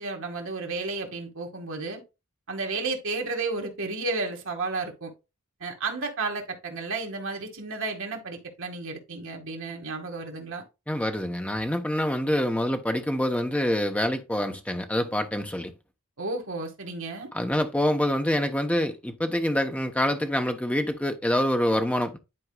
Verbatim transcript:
நம்ம வந்து ஒரு வேலை அப்படின்னு போகும்போது, அந்த வேலைய தேடுறதே ஒரு பெரிய வேல சவாலா இருக்கும். அ அந்த காலகட்டங்கள்ல இந்த மாதிரி சின்னதா என்னென்ன படிக்கட்டுலாம் நீங்க எடுத்தீங்க அப்படின்னு ஞாபகம் வருதுங்களா? ஆ வருதுங்க. நான் என்ன பண்ணேன் வந்து முதல்ல படிக்கும்போது வந்து வேலைக்கு போக ஆரம்பிச்சுட்டேங்க. அதாவது பார்ட் டைம் சொல்லி. ஓஹோ! சரிங்க. அதனால போகும்போது வந்து எனக்கு வந்து இப்போதைக்கு இந்த ம் காலத்துக்கு நம்மளுக்கு வீட்டுக்கு ஏதாவது ஒரு வருமானம்.